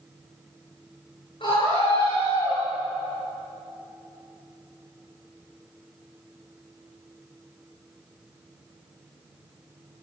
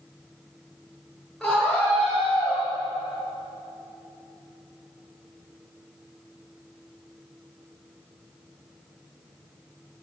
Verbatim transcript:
(no speech)